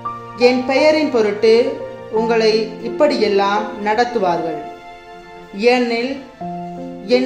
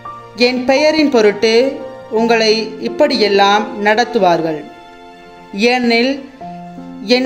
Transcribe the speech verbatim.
என் பெயரின் பொருட்டு உங்களை இப்படியெல்லாம் நடத்துவார்கள். ஏனெனில்